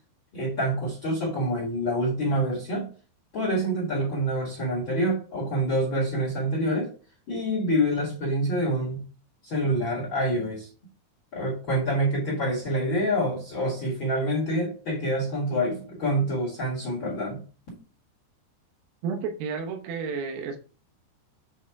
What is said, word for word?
eh, tan costoso como en la última versión, podrías intentarlo con una versión anterior o con dos versiones anteriores y vives la experiencia de un celular iOS. Eh, Cuéntame qué te parece la idea o, o si finalmente te quedas con tu iPhone- con tu Samsung, perdón. Fíjate que algo que es